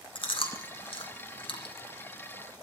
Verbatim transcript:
(no speech)